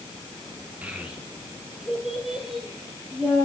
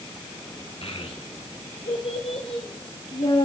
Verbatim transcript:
Mm.